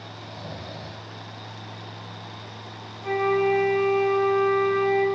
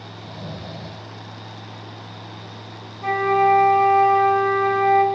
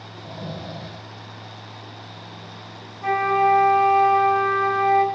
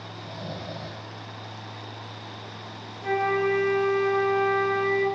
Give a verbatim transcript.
(no speech)